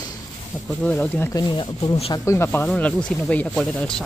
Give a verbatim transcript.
Me acuerdo de la última vez que venía por un saco y me apagaron la luz y no veía cuál era el saco.